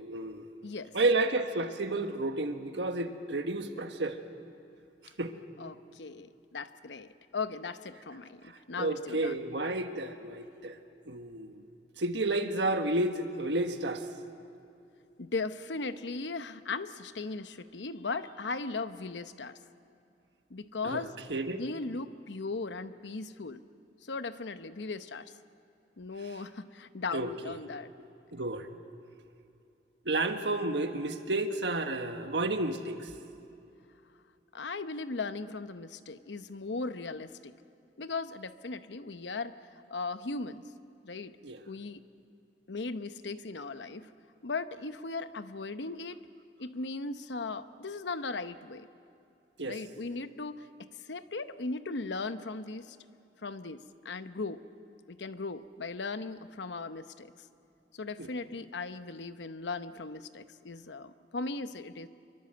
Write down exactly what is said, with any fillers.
Mm. I Yes. like a flexible routine because it reduces pressure. Okay, that's great. Okay, that's it from my end. Now it's your turn. Okay, my turn, my turn. Mm. City lights are village village stars. Definitely, I'm staying in a city, but I love village stars because Okay. they look pure and peaceful. So definitely, village stars. No doubt on Okay. that. Go on. Plan for mi- mistakes or uh, avoiding mistakes. I believe learning from the mistake is more realistic because definitely we are uh, humans, right? Yeah. We made mistakes in our life, but if we are avoiding it, it means uh, this is not the right way, right? Yes. We need to accept it. We need to learn from this, from this, and grow. We can grow by learning from our mistakes. So definitely, I believe in learning from mistakes. Is uh, for me, is it is